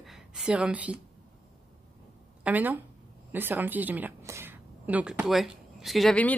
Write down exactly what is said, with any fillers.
Sérum Phi. Ah mais non, le Sérum Phi je l'ai mis là. Donc ouais, parce que j'avais mis